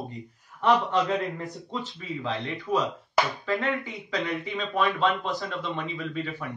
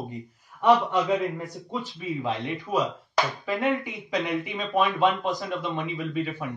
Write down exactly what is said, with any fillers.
होगी। अब अगर इनमें से कुछ भी वायलेट हुआ तो पेनल्टी पेनल्टी में zero point one percent of the money will be refunded.